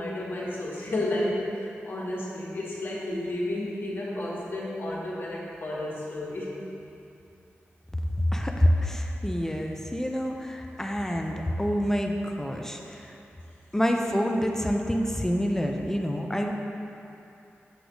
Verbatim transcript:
part of my social life. Honestly, it's like living in a constant alternate horror story. Yes, you know, and oh my gosh, my phone did something similar. You know, I